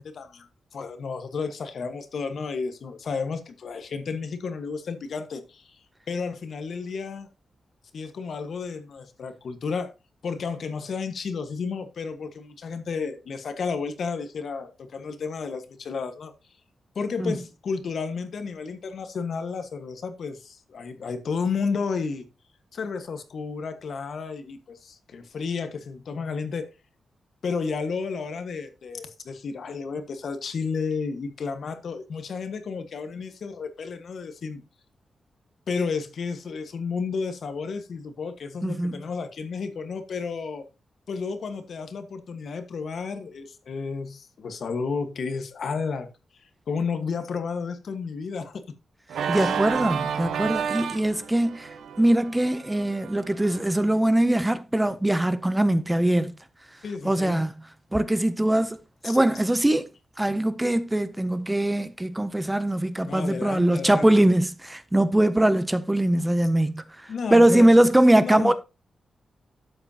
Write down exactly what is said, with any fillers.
también, pues nosotros exageramos todo, ¿no? Y decimos, sabemos que pues, hay gente en México no le gusta el picante, pero al final del día sí es como algo de nuestra cultura, porque aunque no sea enchilosísimo, pero porque mucha gente le saca la vuelta, dijera, tocando el tema de las micheladas, ¿no? Porque pues mm. culturalmente a nivel internacional la cerveza pues hay, hay todo el mundo y cerveza oscura, clara y, y pues que fría, que se toma caliente, pero ya luego a la hora de, de decir, ay, le voy a empezar chile y clamato, mucha gente como que a un inicio repele, ¿no? De decir, pero es que es, es un mundo de sabores y supongo que eso es lo que tenemos aquí en México, ¿no? Pero pues luego cuando te das la oportunidad de probar, es, es pues algo que dices, ala, ¿cómo no había probado esto en mi vida? De acuerdo, de acuerdo. Y, y es que, mira que eh, lo que tú dices, eso es lo bueno de viajar, pero viajar con la mente abierta. Sí, sí, O sí. sea, porque si tú vas, eh, bueno, eso sí, algo que te tengo que, que confesar, no fui capaz No, de de probar los verdad. chapulines. No pude probar los chapulines allá en México. No, Pero sí me pero los comí acá. mo-